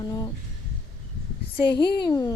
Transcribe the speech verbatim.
से ही